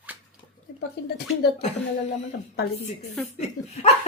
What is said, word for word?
Pakindat-kindat ko pa nalalaman ng paligid.